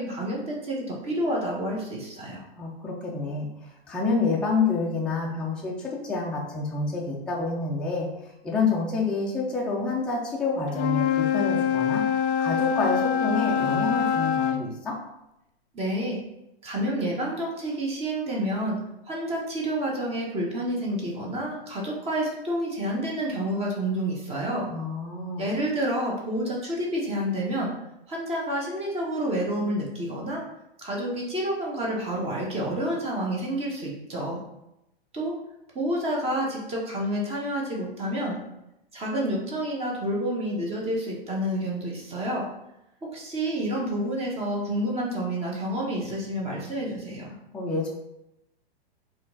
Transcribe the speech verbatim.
방역 대책이 더 필요하다고 할 수 있어요. 어, 그렇겠네. 감염 예방 교육이나 병실 출입 제한 같은 정책이 있다고 했는데, 이런 정책이 실제로 환자 치료 과정에 불편을 주거나 가족과의 소통에 영향을 주는 경우도 있어? 네, 감염 예방 정책이 시행되면 환자 치료 과정에 불편이 생기거나 가족과의 소통이 제한되는 경우가 종종 있어요. 아, 예를 들어 보호자 출입이 제한되면 환자가 심리적으로 외로움을 느끼거나 가족이 치료 경과를 바로 알기 어려운 상황이 생길 수 있죠. 또 보호자가 직접 간호에 참여하지 못하면 작은 요청이나 돌봄이 늦어질 수 있다는 의견도 있어요. 혹시 이런 부분에서 궁금한 점이나 경험이 있으시면 말씀해 주세요. 어, 예전